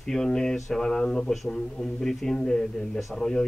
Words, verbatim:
se va dando pues un, un briefing de, del desarrollo